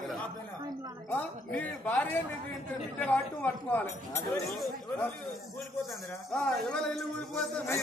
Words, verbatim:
నీ భార్య బిడ్డ పట్టు పట్టుకోవాలి. ఎవరు ఇల్లు ఊరిపోతుంది